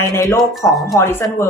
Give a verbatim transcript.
ในโลกของ Horizon World